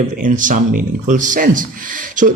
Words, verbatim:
in some meaningful sense. So